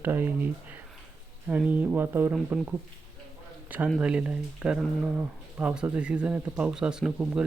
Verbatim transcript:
आहे ही आणि वातावरण पण खूप छान झालेलं आहे कारण पावसाचा सीझन आहे तर पाऊस असणं खूप गरजेचं